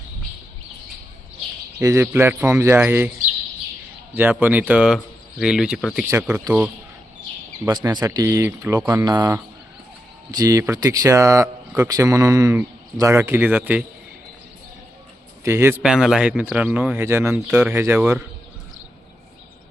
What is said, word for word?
हे जे प्लॅटफॉर्म जे आहे, जे आपण इथं रेल्वेची प्रतीक्षा करतो बसण्यासाठी, लोकांना जी प्रतीक्षा कक्ष म्हणून जागा केली जाते, ते हेच पॅनल आहेत मित्रांनो. ह्याच्यानंतर ह्याच्यावर